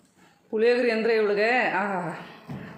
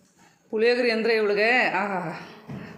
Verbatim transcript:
ಪುಳಿಯೋಗರೆ ಅಂದರೆ ಇವಳಿಗೆ ಆ